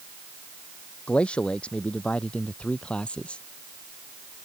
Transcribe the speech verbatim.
Glacial lakes may be divided into three classes.